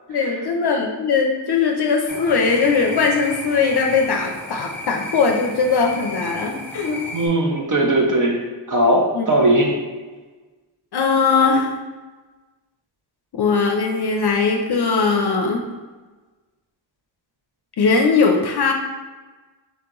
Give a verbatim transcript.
对，真的，这个就是这个思维，就是惯性思维，一旦被打打打破，就真的很难。嗯，对对对，好，到嗯，你。呃，我给你来一个，人有他，